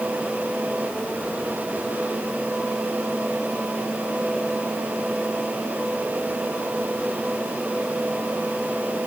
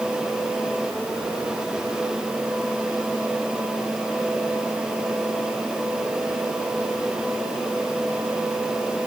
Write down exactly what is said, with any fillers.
(no speech)